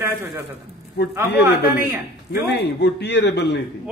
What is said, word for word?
Attach हो जाता था। वो आता नहीं है, नहीं वो टीयरेबल नहीं थी।